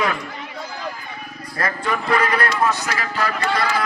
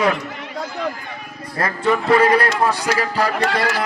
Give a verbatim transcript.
একজন পড়ে গেলে পাঁচ সেকেন্ড থার্ড